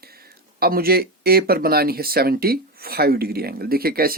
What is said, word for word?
अब मुझे ए पर बनानी है सेवेंटी फाइव डिग्री एंगल। देखिए कैसे